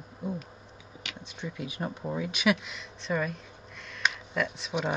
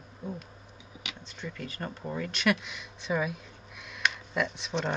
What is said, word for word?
Oh, that's drippage, not porridge. Sorry. That's what I